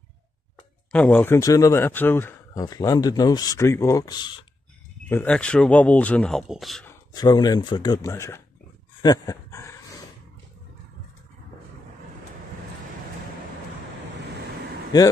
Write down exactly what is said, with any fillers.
And welcome to another episode of Landed Nose Street Walks with extra wobbles and hobbles thrown in for good measure. Yeah,